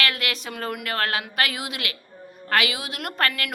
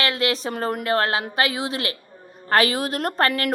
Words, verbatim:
ఇశ్రాయేల్ దేశంలో ఉండే వాళ్ళంతా యూదులే. ఆ యూదులు పన్నెండు